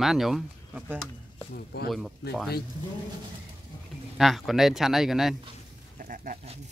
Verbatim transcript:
mát nhóm mùi một quả à còn nên chăn đây còn nên